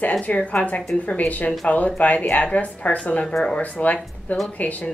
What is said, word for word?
To enter your contact information followed by the address, parcel number, or select the location